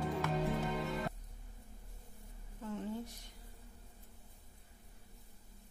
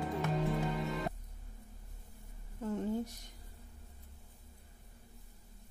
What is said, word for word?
উনিশ